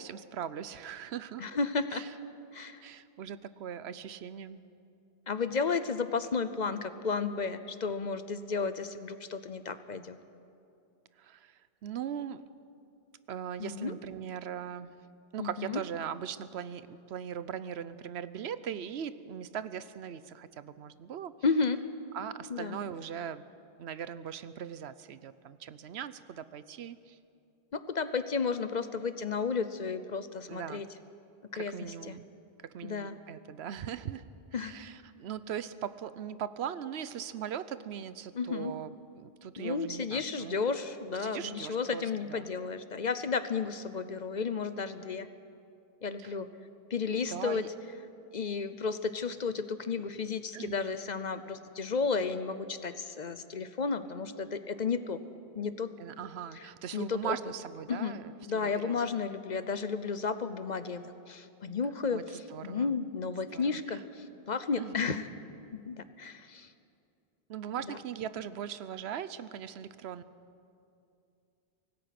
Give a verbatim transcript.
с этим справлюсь. Уже такое ощущение. А вы делаете запасной план, как план Б? Что вы можете сделать, если вдруг что-то не так пойдет? Ну, э, если, Мгм. например, э, ну, как я Мгм. тоже обычно плани планирую, бронирую, например, билеты и места, где остановиться хотя бы можно было, Мгм. а Да. остальное уже, наверно, больше импровизация идет, там, чем заняться, куда пойти. Ну, куда пойти? Можно просто выйти на улицу и просто Да, смотреть как окрестности. минимум как Да. минимум это, да. Ну, то есть по пла не по плану, но если самолет отменится, Мгм. то, м, тут я уже Ну, не знаю, сидишь и что. ждешь, да, Сидишь, ждешь ничего с этим просто, не да. поделаешь, да. Я всегда книгу с собой беру или, может, даже две. Я люблю Да, и перелистывать и просто чувствовать эту книгу физически, даже если она просто тяжелая. Я не могу читать с э, с телефона, потому что это это не то, не тот Э, ага. То есть не вы тот бумажную с опыт. собой, да, Мгм. э, Да, всегда я берете? бумажную люблю. Я даже люблю запах бумаги. Я так О, понюхаю: это здорово, "М, новая здорово. книжка, пахнет". Мгм. Да. Ну, бумажные Да. книги я тоже больше уважаю, чем, конечно, электрон